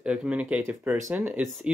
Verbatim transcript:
a communicative person, it's